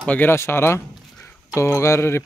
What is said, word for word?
वगैरह सारा। तो अगर